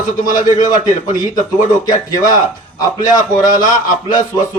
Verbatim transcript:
असं तुम्हाला वेगळं वाटेल, पण ही तत्व डोक्यात ठेवा. आपल्या पोराला आपलं स्वस्व